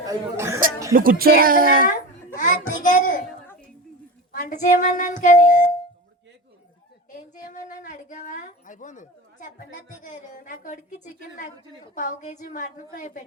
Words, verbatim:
నువ్వు కూర్చోరా. వంట చేయమన్నాను కానీ ఏం చేయమన్నాను అడిగావా? చెప్పండి అత్తయ్య గారు. నా కొడుక్కి చికెన్ నాకు పావు కేజీ మటన్ ఫ్రై పెట్టండి.